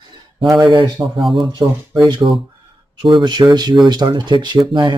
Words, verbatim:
Alright guys, not for long, so let's go. Slowly but sure, she's really starting to take shape now.